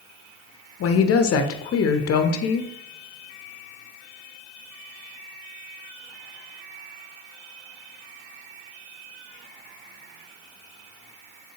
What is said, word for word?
Why, he does act queer, don't he?